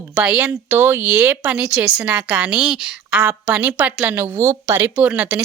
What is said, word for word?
భయంతో ఏ పని చేసినా కానీ ఆ పని పట్ల నువ్వు పరిపూర్ణతని